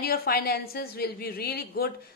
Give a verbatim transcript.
Your finances will be really good.